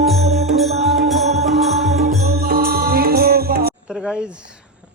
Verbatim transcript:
तर गाईज